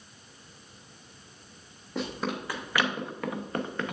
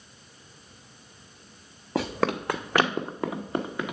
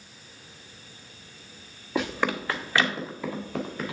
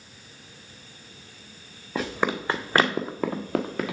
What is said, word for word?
(no speech)